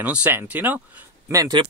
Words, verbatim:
non senti, no? Mentre